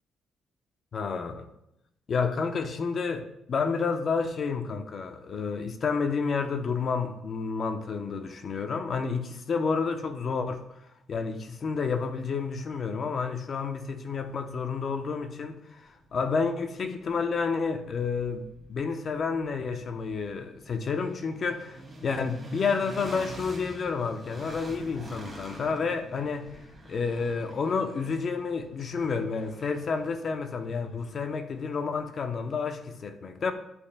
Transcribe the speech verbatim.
Ha. Ya kanka şimdi ben biraz daha şeyim kanka. E, istenmediğim yerde durmam mantığında düşünüyorum. Hani ikisi de bu arada çok zor. Yani ikisini de yapabileceğimi düşünmüyorum ama hani şu an bir seçim yapmak zorunda olduğum için a, ben yüksek ihtimalle hani e, beni sevenle yaşamayı seçerim. Çünkü yani bir yerden sonra ben şunu diyebiliyorum abi kendime. Ben iyi bir insanım kanka ve hani ee, onu üzeceğimi düşünmüyorum yani sevsem de sevmesem de yani bu sevmek dediğin romantik anlamda aşk hissetmek de